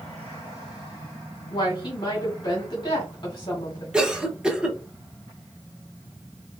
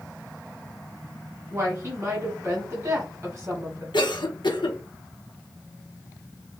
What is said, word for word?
when he might have bent the death of some of them.